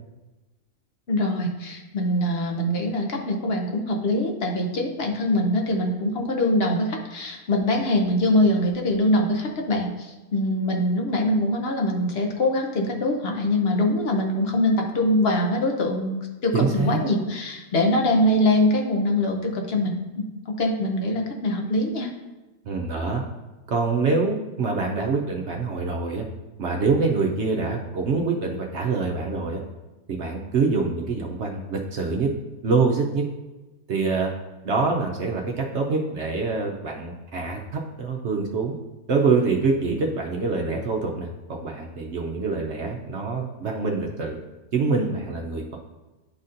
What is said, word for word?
Rồi, mình, à, mình nghĩ là cách này của bạn cũng hợp lý, tại vì chính bản thân mình á thì mình cũng hông có đương đầu với khách. Mình bán hàng mình chưa bao giờ nghĩ tới việc đương đầu với khách hết bạn. Ừm, mình lúc nãy mình cũng có nói là mình sẽ cố gắng tìm cách đối thoại, nhưng mà đúng là mình cũng không nên tập trung vào cái đối tượng tiêu cực Chính này quá xác. nhiều, để nó đang lây lan cái nguồn năng lượng tiêu cực cho mình. Ừm, ô kê, mình nghĩ là cách này hợp lý nha. Ừm, đó. Còn nếu mà bạn đã quyết định phản hồi rồi á, mà nếu cái người kia đã cũng quyết định phải trả lời bạn rồi á, thì bạn cứ dùng những cái giọng văn lịch sự nhất, logic nhất, thì, ờ, đó là sẽ là cái cách tốt nhất để, ơ, bạn hạ thấp đối phương xuống. Đối phương thì cứ chỉ trích bạn những cái lời lẽ thô tục nè, còn bạn thì dùng những cái lời lẽ nó văn minh lịch sự, chứng minh bạn là người thật.